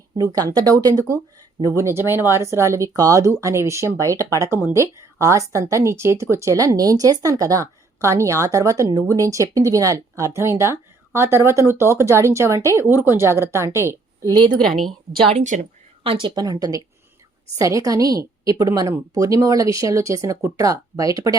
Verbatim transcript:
నువ్వు అంత డౌట్ ఎందుకు? నువ్వు నిజమైన వారసురాలివి కాదు అనే విషయం బయట పడకముందే ఆస్తంతా నీ చేతికొచ్చేలా నేను చేస్తాను కదా. కానీ ఆ తర్వాత నువ్వు నేను చెప్పింది వినాలి, అర్థమైందా? ఆ తర్వాత నువ్వు తోక జాడించావంటే ఊరుకొని జాగ్రత్త అంటే, లేదు గ్రాని జాడించను అని చెప్పని అంటుంది. సరే కానీ ఇప్పుడు మనం పూర్ణిమ వాళ్ళ విషయంలో చేసిన కుట్ర బయటపడే